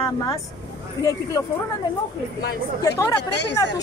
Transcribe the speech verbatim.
μας κυκλοφορούν ανενόχλητοι. Και τώρα πρέπει να τους